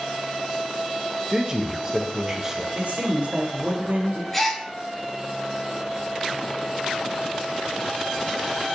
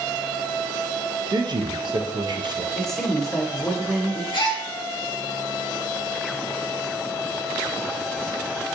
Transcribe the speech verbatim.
Did you, Stephanie? It seems that Woodland...